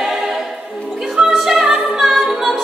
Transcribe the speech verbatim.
וככל שהזמן ממשיך